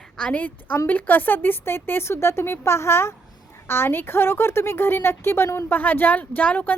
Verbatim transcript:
आणि आंबील कसं दिसतंय ते सुद्धा तुम्ही पहा आणि खरोखर तुम्ही घरी नक्की बनवून पहा. ज्या ज्या लोकांना